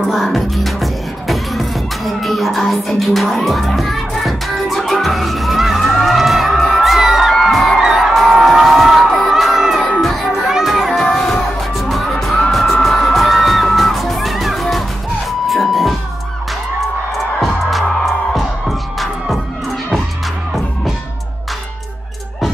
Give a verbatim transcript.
Why I'm making it sick? Take your eyes into water.